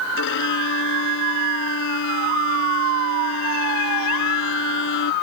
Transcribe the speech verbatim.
(no speech)